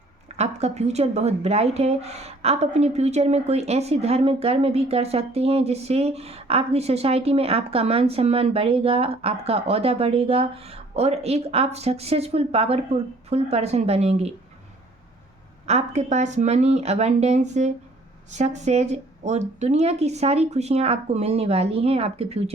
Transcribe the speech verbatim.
आपका फ्यूचर बहुत ब्राइट है। आप अपने फ्यूचर में कोई ऐसे धर्म कर्म भी कर सकते हैं जिससे आपकी सोसाइटी में आपका मान सम्मान बढ़ेगा, आपका ओहदा बढ़ेगा और एक आप सक्सेसफुल पावरफुल फुल पर्सन बनेंगे। आपके पास मनी, अबंडेंस, सक्सेस और दुनिया की सारी खुशियां आपको मिलने वाली हैं आपके फ्यूचर